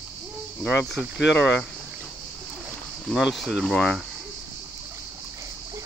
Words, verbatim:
двадцать первое ноль седьмое.